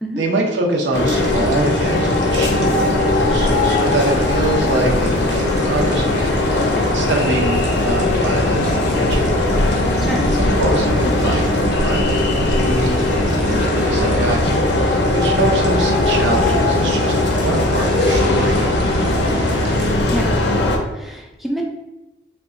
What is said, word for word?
Mhm. They might focus on small details of the sheet photos so that it feels like a conversation instead of being overwhelmed by the picture. Sure. People also invite time to confused and set action, which helps them see challenges as just one part of the story. Yeah. You men-